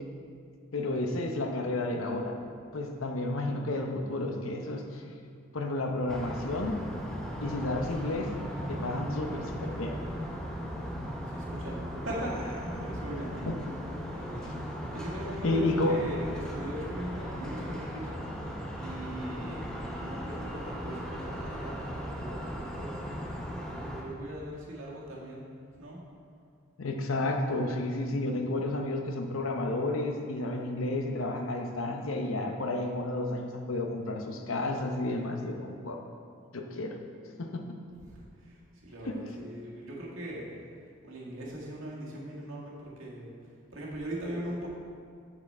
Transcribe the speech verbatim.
pero esa es la carrera de ahora. Pues también me imagino que hay el futuro, es que eso es, por ejemplo, la programación y si sabes inglés, te pagan súper, súper bien. Se escucha. Y, y como, voy a ver si la hago también, ¿no? exacto, sí, sí, sí, yo tengo varios amigos que son programadores y saben inglés y trabajan a distancia y ya por ahí en uno o dos años han podido comprar sus casas y demás. Y yo como, wow, yo quiero. Sí, la verdad, sí. Yo creo que el inglés ha sido una bendición bien enorme porque, por ejemplo, yo ahorita vivo en un